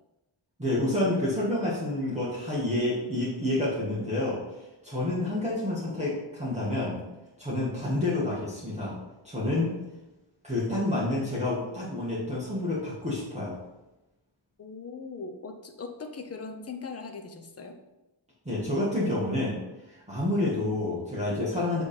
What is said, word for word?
네, 우선 그 설명하신 거 다 이해, 이해, 이해가 됐는데요. 저는 한 가지만 선택한다면 저는 반대로 가겠습니다. 저는 그 딱 맞는 제가 딱 원했던 선물을 받고 싶어요. 오, 어, 어떻게 그런 생각을 하게 되셨어요? 예, 저 같은 경우는 아무래도 제가 이제 사랑하는